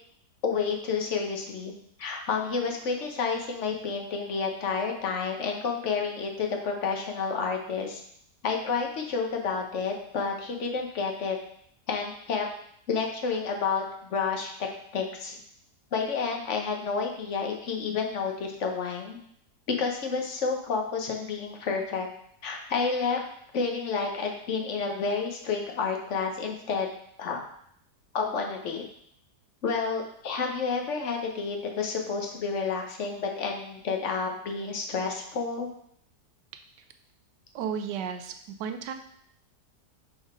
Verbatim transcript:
way too seriously. Um, he was criticizing my painting the entire time and comparing it to the professional artists. I tried to joke about it, but he didn't get it and kept lecturing about brush techniques. By the end, I had no idea if he even noticed the wine because he was so focused on being perfect. I left feeling like I'd been in a very strict art class instead uh, of on a date. Well, have you ever had a date that was supposed to be relaxing but ended up being stressful? Oh, yes. One time